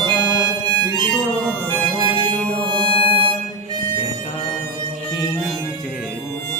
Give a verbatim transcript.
피곤이는 내가 힘든